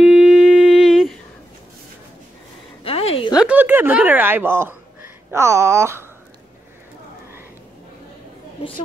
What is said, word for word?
Hey, look, look good. Look at her eyeball. Aww.